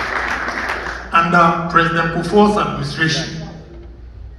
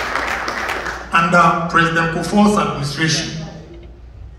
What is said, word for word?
Under President Kufuor's administration,